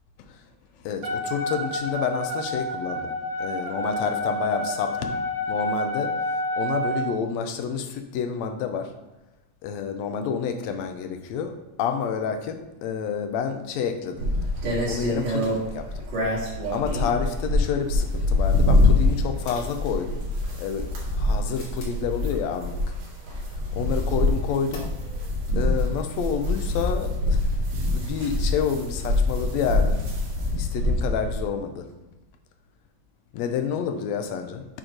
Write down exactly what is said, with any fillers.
Evet, o turtanın içinde ben aslında şey kullandım. Ee, normal tariften bayağı bir saptım. Normalde ona böyle yoğunlaştırılmış süt diye bir madde var. Ee, normalde onu eklemen gerekiyor. Ama ve lakin e, ben şey ekledim. Onu yerine puding yaptım. Ama tarifte de şöyle bir sıkıntı vardı. Ben pudingi çok fazla koydum. Evet, hazır pudingler oluyor ya anlık. Onları koydum koydum. Ee, nasıl olduysa bir şey oldu, bir saçmaladı yani. İstediğim kadar güzel olmadı. Nedeni ne olabilir ya sence?